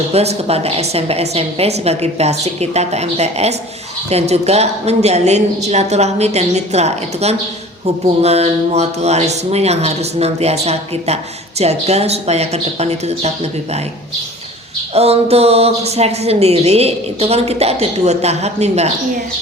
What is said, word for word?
bebas kepada S M P S M P sebagai basic kita ke M T S, dan juga menjalin silaturahmi dan mitra. Itu kan hubungan mutualisme yang harus senantiasa kita jaga supaya ke depan itu tetap lebih baik. Untuk seleksi sendiri itu kan kita ada dua tahap nih Mbak. Iya.